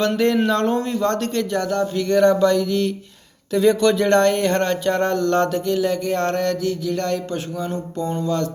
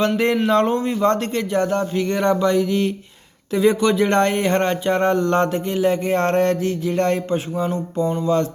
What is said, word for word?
ਬੰਦੇ ਨਾਲੋਂ ਵੀ ਵੱਧ ਕੇ ਜ਼ਿਆਦਾ ਫਿਕਰ ਆ ਬਾਈ ਜੀ। ਤੇ ਵੇਖੋ ਜਿਹੜਾ ਇਹ ਹਰਾ ਚਾਰਾ ਲੱਦ ਕੇ ਲੈ ਕੇ ਆ ਰਿਹਾ ਜੀ, ਜਿਹੜਾ ਇਹ ਪਸ਼ੂਆਂ ਨੂੰ ਪਾਉਣ ਵਾਸਤੇ